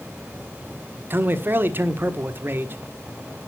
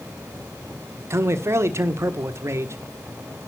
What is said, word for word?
Conway fairly turned purple with rage.